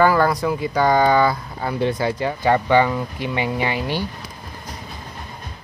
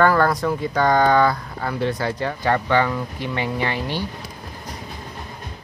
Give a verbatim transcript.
Sekarang langsung kita ambil saja cabang kimengnya ini.